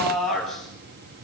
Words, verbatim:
stars.